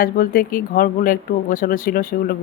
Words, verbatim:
আজ বলতে কি ঘরগুলো একটু গোছানো ছিল, সেগুলো